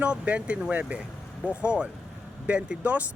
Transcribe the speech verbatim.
twenty-nine, Bohol, twenty-dos